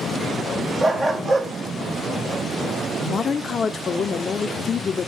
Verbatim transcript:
Modern college for women only few